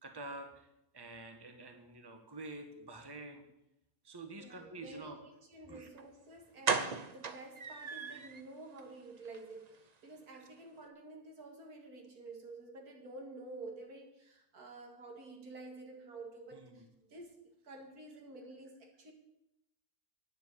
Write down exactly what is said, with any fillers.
Qatar, and, and, and you know, Kuwait, Bahrain. So these Yeah, countries, you very know, rich in resources, and the best part is they know how to utilize it. Because African continent is also very rich in resources, but they don't know they very uh, how to utilize it and how to. But mm, these countries in Middle East actually